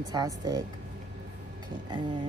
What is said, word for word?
Fantastic. Okay, and